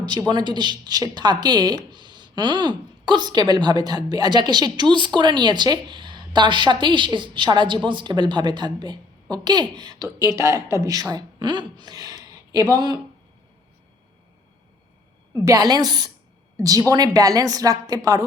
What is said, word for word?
জীবনে যদি সে থাকে হুম খুব স্টেবলভাবে থাকবে, আর যাকে সে চুজ করে নিয়েছে তার সাথেই সে সারা জীবন স্টেবলভাবে থাকবে। ওকে, তো এটা একটা বিষয়। হুম এবং ব্যালেন্স, জীবনে ব্যালেন্স রাখতে পারো,